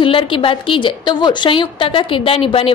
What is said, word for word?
जुल्लर की बात की जाए तो वो संयुक्ता का किरदार निभाने